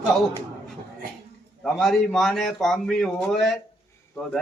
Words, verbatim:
તમારી માને પામવી હોય તો